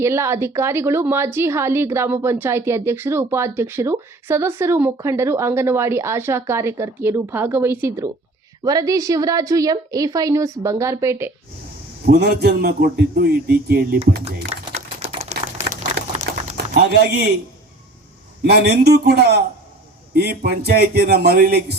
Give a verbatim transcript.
ಎಲ್ಲ ಅಧಿಕಾರಿಗಳು, ಮಾಜಿ ಹಾಲಿ ಗ್ರಾಮ ಪಂಚಾಯಿತಿ ಅಧ್ಯಕ್ಷರು, ಉಪಾಧ್ಯಕ್ಷರು, ಸದಸ್ಯರು, ಮುಖಂಡರು, ಅಂಗನವಾಡಿ ಆಶಾ ಕಾರ್ಯಕರ್ತೆಯರು ಭಾಗವಹಿಸಿದ್ರು. ವರದಿ Shivaraju M, A five news, Bangarpet. ಪುನರ್ಜನ್ಮ ಕೊಟ್ಟಿದ್ದು ಈ ಡಿಕೆಹಳ್ಳಿ ಪಂಚಾಯಿತಿ. ಹಾಗಾಗಿ ನಾನೆಂದೂ ಕೂಡ ಈ ಪಂಚಾಯಿತಿಯನ್ನು ಮರೀಲಿಕ್ಕೆ